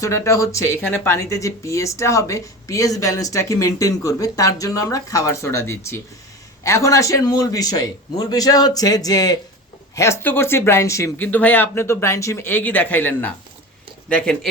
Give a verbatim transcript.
সোডাটা হচ্ছে এখানে পানিতে যে পিএইচটা হবে পিএইচ ব্যালেন্সটাকে মেনটেন করবে, তার জন্য আমরা খাবার সোডা দিচ্ছি। এখন আসেন মূল বিষয়ে। মূল বিষয় হচ্ছে যে হ্যাস তো করছি ব্রাইন শিম, কিন্তু ভাই আপনি তো ব্রাইন শিম এগই দেখাইলেন না। দেখেন